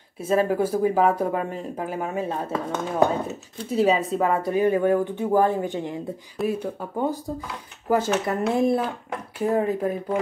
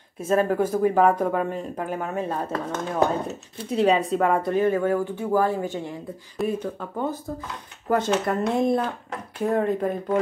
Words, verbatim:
che sarebbe questo qui, il barattolo per, me, per le marmellate, ma non ne ho altri, tutti diversi i barattoli, io li volevo tutti uguali, invece niente. A posto. Qua c'è cannella, curry per il pollo